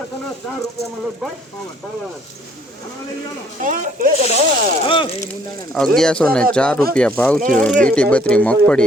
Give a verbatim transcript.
ચાર રૂપિયામાં લગભગ અગિયારસો ને ચાર રૂપિયા ભાવ થયો. બીટી બત્રી મગફળી